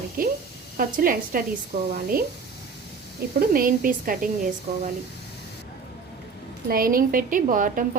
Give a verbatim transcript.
దానికి ఖర్చులు ఎక్స్ట్రా తీసుకోవాలి. ఇప్పుడు మెయిన్ పీస్ కటింగ్ చేసుకోవాలి. లైనింగ్ పెట్టి బాటమ్